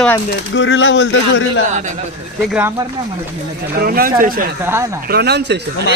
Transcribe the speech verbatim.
गोरुला बोलतो गोरुला ते ग्रामर नाही म्हणत प्रोनाउन्सिएशन प्रोनाउन्सिएशन